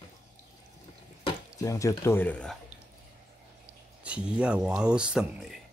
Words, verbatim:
这样就对了啦，钱啊，偌好算嘞。